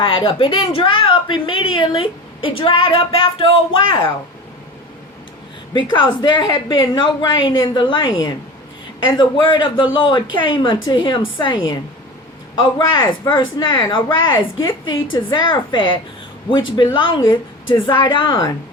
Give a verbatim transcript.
dried up. It didn't dry up immediately. It dried up after a while, because there had been no rain in the land. And the word of the Lord came unto him, saying, Arise, verse nine, Arise, get thee to Zarephath, which belongeth to Zidon,